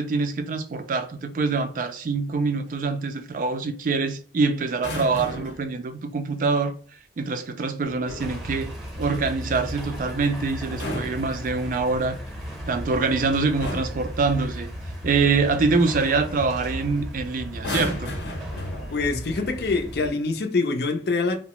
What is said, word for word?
tienes que transportar, tú te puedes levantar cinco minutos antes del trabajo si quieres y empezar a trabajar solo prendiendo tu computador, mientras que otras personas tienen que organizarse totalmente y se les puede ir más de una hora, tanto organizándose como transportándose. Eh, a ti te gustaría trabajar en, en línea, ¿cierto? Pues fíjate que, que al inicio te digo, yo entré a la